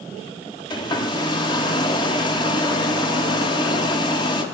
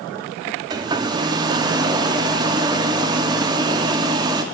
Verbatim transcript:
(no speech)